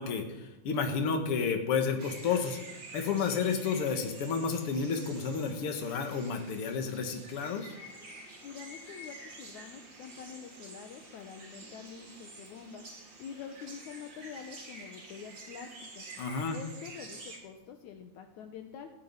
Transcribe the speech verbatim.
que imagino que pueden ser costosos. ¿Hay forma de hacer estos eh, sistemas más sostenibles como usando energía solar o materiales reciclados? Mira, muchos huertos urbanos usan paneles solares para alimentar luces de bombas y reutilizan materiales como botellas plásticas. Ajá. Esto reduce costos y el impacto ambiental.